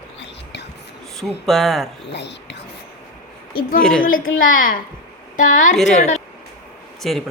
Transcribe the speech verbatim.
Super. Light off. இப்போ உங்களுக்கு torch. சரி.